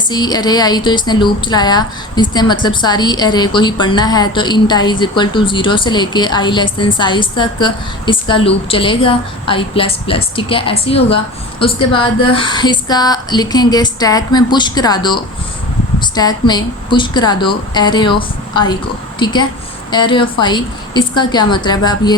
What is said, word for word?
ऐसी एरे आई तो इसने लूप चलाया, इसने मतलब सारी एरे को ही पढ़ना है। तो int I is equal to zero से लेके आई लेस देन साइज़ तक इसका लूप चलेगा आई प्लस प्लस, ठीक है, ऐसे ही होगा। उसके बाद इसका लिखेंगे स्टैक में पुश करा दो, स्टैक में पुश करा दो एरे ऑफ आई को, ठीक है, एरे ऑफ आई। इसका क्या मतलब है, अब ये